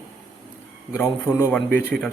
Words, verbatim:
Ground floor lo one B H K